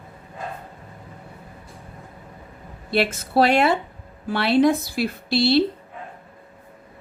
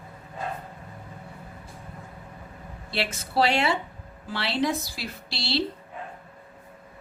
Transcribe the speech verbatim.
x square minus fifteen